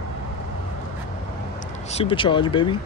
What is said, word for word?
Supercharged, baby.